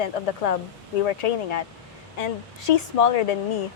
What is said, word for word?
of the club we were training at, and she's smaller than me.